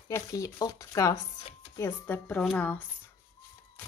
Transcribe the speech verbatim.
jaký odkaz je zde pro nás.